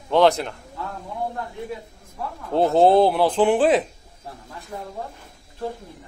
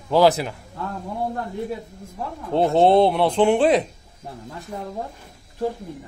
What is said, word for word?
Valasina. Ha, mana ondan lebetimiz var mı? Oho, mana so'ning qo'y. Mana mashinalari bor, to'rt ming.